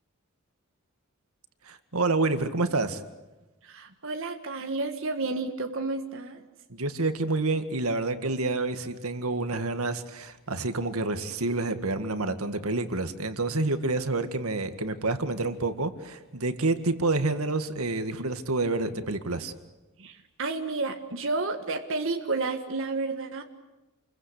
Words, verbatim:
Hola Winifred, ¿cómo estás? Hola Carlos, yo bien, ¿y tú cómo estás? Yo estoy aquí muy bien y la verdad que el día de hoy sí tengo unas ganas así como que irresistibles de pegarme una maratón de películas. Entonces yo quería saber que me, que me puedas comentar un poco de qué tipo de géneros eh, disfrutas tú de ver de, de películas. Ay, mira, yo de películas, la verdad,